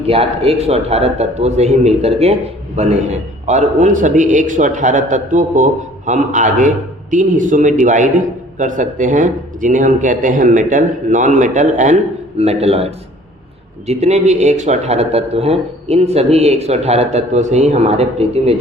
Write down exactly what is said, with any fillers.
ज्ञात एक सौ अठारह तत्वों से ही मिलकर के बने हैं। और उन सभी एक सौ अठारह तत्वों को हम आगे तीन हिस्सों में डिवाइड कर सकते हैं, जिन्हें हम कहते हैं metal, non metal and metalloids. जितने भी एक सौ अठारह तत्व हैं, इन सभी एक सौ अठारह तत्वों से ही हमारे पृथ्वी में